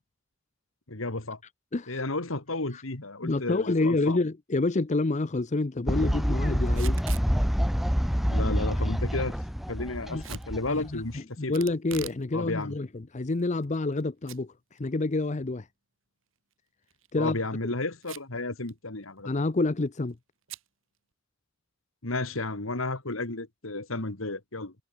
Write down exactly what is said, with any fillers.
اجابه صح. ايه انا قلت هتطول فيها، قلت هتطول ايه يا باشا؟ يا باشا الكلام معايا خلصان، انت بقول لك اتنين واحد يا عيب. لا لا لا، طب انت كده خليني اسحب، خلي بالك ومش هسيبك. بقول لك ايه، احنا كده واحد واحد، عايزين نلعب بقى على الغدا بتاع بكره، احنا كده كده واحد واحد. تلعب يا عم، اللي هيخسر هيعزم التاني على الغدا. انا هاكل اكلة سمك. ماشي يا عم، وانا هاكل اكلة سمك زيك، يلا.